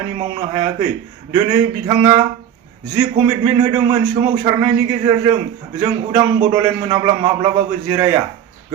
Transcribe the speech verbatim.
मावनो हायाखै दिनै बिथाङा जि कमिटमेन्ट होदोंमोन सोमावसारनायनि गेजेरजों जों उदां बड'लेण्ड मोनाब्ला माब्लाबाबो जिराया